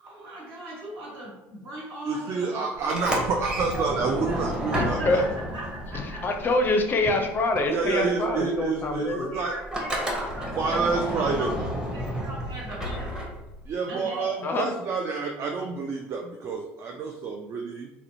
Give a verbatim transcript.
Oh my God, you about to bring all you see, I, I'm not I touched on that. We're not, we're not that. I told you it's Chaos Friday. It's yeah, Chaos yeah, Friday. It's, it's, it's, it's like Violence Friday. Yeah, but uh, uh-huh. Personally, I, I don't believe that because I know some really